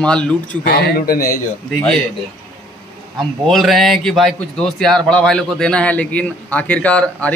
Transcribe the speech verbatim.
माल लूट चुके हैं, लूटे नहीं जो देखिए। हम बोल रहे हैं कि भाई कुछ दोस्त यार बड़ा भाई लोग को देना है, लेकिन आखिरकार